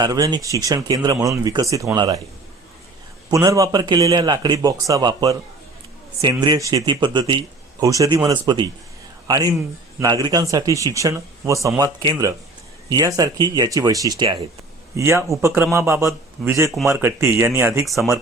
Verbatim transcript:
सार्वजनिक शिक्षण केंद्र म्हणून विकसित होणार आहे. पुनर्वापर केलेल्या लाकडी बॉक्सचा वापर सेंद्रिय शेती पद्धती, औषधी वनस्पती आणि नागरिकांसाठी शिक्षण व संवाद केंद्र यासारखी याची वैशिष्ट्ये आहेत. या उपक्रमाबाबत विजय कुमार कट्टी यांनी अधिक समर्पण